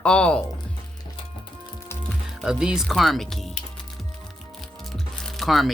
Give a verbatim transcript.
all of these karmic karmic